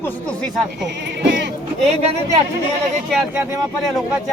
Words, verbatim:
ਕੁਛ ਤੁਸੀਂ ਸਾਥੋਂ ਇਹ ਕਹਿੰਦੇ ਤੇ ਅੱਠ ਦੀਆਂ ਲੱਗੇ ਚਾਰ ਚਾਰ ਦੇਵਾਂ ਭਰਿਆ ਲੋਕਾਂ